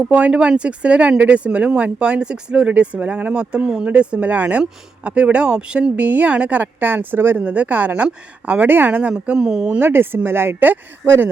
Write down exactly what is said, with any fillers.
Two point one സിക്സിൽ രണ്ട് ഡെസിമലും one point സിക്സിൽ ഒരു ഡെസിമലും അങ്ങനെ മൊത്തം മൂന്ന് ഡെസിമലാണ്. അപ്പോൾ ഇവിടെ ഓപ്ഷൻ ബി ആണ് കറക്റ്റ് ആൻസർ വരുന്നത്. കാരണം അവിടെയാണ് നമുക്ക് മൂന്ന് ഡെസിമലായിട്ട് വരുന്നത്.